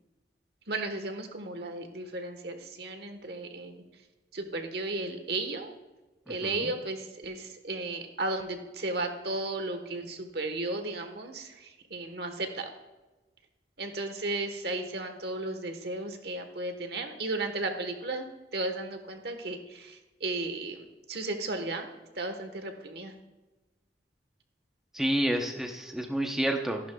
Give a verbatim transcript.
Bueno, si hacemos como la di- diferenciación entre el super yo y el ello, el Ujú, ello pues es eh, a donde se va todo lo que el super yo, digamos, eh, no acepta. Entonces ahí se van todos los deseos que ella puede tener y durante la película te vas dando cuenta que eh, su sexualidad está bastante reprimida. sí, es, es, es muy cierto.